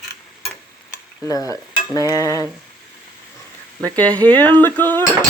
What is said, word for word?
Look, man. Look at here. Look at